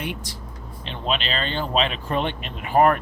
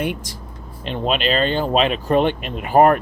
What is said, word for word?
paint in one area, white acrylic, and it hard